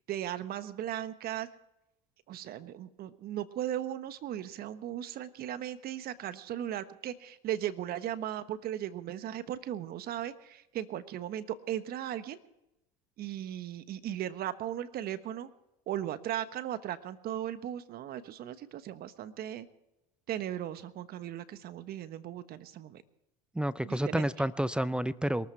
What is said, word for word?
de armas blancas. O sea, no, no puede uno subirse a un bus tranquilamente y sacar su celular porque le llegó una llamada, porque le llegó un mensaje, porque uno sabe que en cualquier momento entra alguien y, y, y le rapa a uno el teléfono o lo atracan o atracan todo el bus, ¿no? Esto es una situación bastante tenebrosa, Juan Camilo, la que estamos viviendo en Bogotá en este momento. No, qué cosa tan Diferente. espantosa, Mori, pero